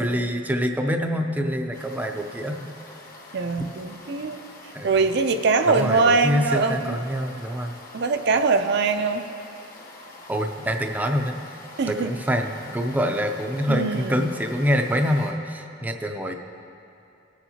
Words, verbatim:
Ly, Chu Ly có biết đúng không? Chu Ly là có bài Bộ Kĩa. Ừ, rồi cái gì cá hồi hoang không? Còn nhau, đúng không? Có thích cá hồi hoang không? Ôi, đang tính nói luôn đấy. Tôi cũng fan, cũng gọi là cũng hơi cứng cứng, xíu cũng nghe được mấy năm rồi. Nghe từ hồi